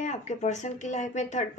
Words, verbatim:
आपके पर्सन की लाइफ में थर्ड